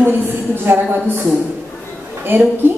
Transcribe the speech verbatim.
município de Jaraguá do Sul. Era o quinto